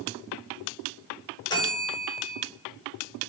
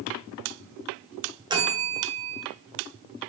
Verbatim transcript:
(no speech)